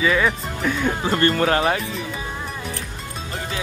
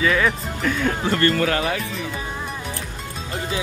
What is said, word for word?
Yes, lebih murah lagi.